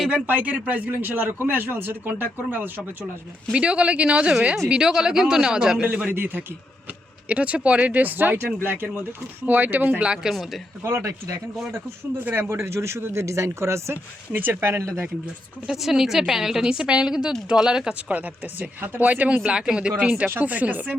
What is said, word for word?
Even পাইকারি price গুলো ইনশাআল্লাহ আরো কমে আসবে, আমাদের সাথে কন্টাক্ট করুন, আমাদের শপে চলে আসবে। ভিডিও কলে কি নেওয়া যাবে? ভিডিও কলে কিন্তু নেওয়া যাবে, হোম ডেলিভারি দিয়ে থাকি। এটা হচ্ছে পরের ড্রেসটা হোয়াইট এন্ড ব্ল্যাক এর মধ্যে, খুব সুন্দর হোয়াইট এবং ব্ল্যাক এর মধ্যে। গলাটা একটু দেখেন, গলাটা খুব সুন্দর করে এমব্রয়ডারি জরি সুতো দিয়ে ডিজাইন করা আছে। নিচের প্যানেলটা দেখেন ভিউয়ার্স, এটা হচ্ছে নিচের প্যানেলটা, নিচের প্যানেলে কিন্তু ডলারের কাজ করা থাকতেছে, হোয়াইট এবং ব্ল্যাক এর মধ্যে প্রিন্টটা খুব সুন্দর।